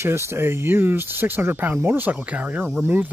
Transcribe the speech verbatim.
purchased a used six hundred pound motorcycle carrier and removed